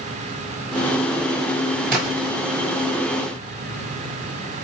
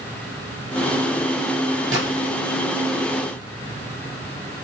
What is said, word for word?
(no speech)